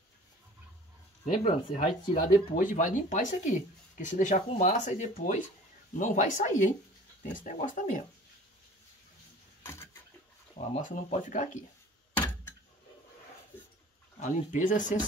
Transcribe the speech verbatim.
Lembrando, você vai tirar depois e vai limpar isso aqui. Porque se deixar com massa e depois não vai sair, hein? Tem esse negócio também, ó. Então, a massa não pode ficar aqui. A limpeza é essencial.